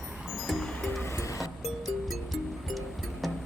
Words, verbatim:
(no speech)